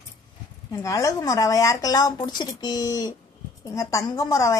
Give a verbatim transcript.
எங்கள் அழகு முறவை யாருக்கெல்லாம் பிடிச்சிருக்கு? எங்கள் தங்க முறவை